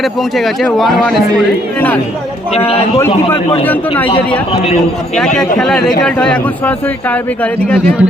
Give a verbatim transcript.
পৌঁছে গেছে one one স্কোরে। গোলকিপার পর্যন্ত নাইজেরিয়া। এক এক খেলার রেজাল্ট হয় এখন সরাসরি টাইব্রেকার। এদিকে আছে